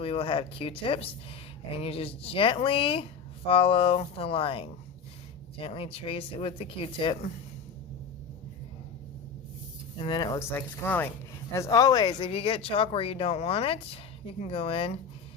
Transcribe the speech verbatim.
We will have Q-tips, and you just gently follow the line. Gently trace it with the Q-tip, and then it looks like it's glowing. As always, if you get chalk where you don't want it, you can go in